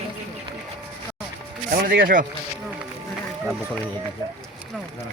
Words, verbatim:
এখন এদিকে আসো। লাভ করে নিয়ে দিচ্ছি।